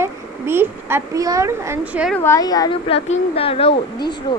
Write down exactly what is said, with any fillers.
Beast appeared and said, "Why are you plucking the road, this road?